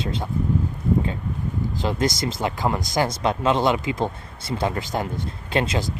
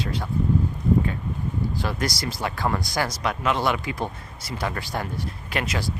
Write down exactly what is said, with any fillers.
yourself. Okay, so this seems like common sense, but not a lot of people seem to understand this. You can't just